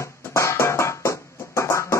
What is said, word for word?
(no speech)